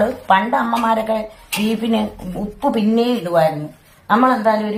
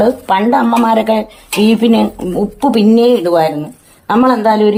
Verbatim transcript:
പണ്ട് അമ്മമാരൊക്കെ ഈ പിന്നെ ഉപ്പ് പിന്നെ ഇടുമായിരുന്നു. നമ്മളെന്തായാലും ഒരു